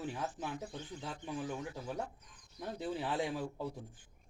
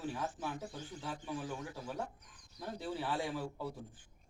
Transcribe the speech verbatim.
దేవుని ఆత్మ అంటే పరిశుద్ధాత్మ వల్ల ఉండటం వల్ల మనం దేవుని ఆలయం అవుతున్నాం.